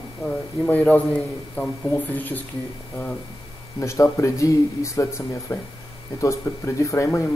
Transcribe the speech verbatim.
има и разни там полуфизически неща преди и след самия фрейм. И т.е. преди фрейма има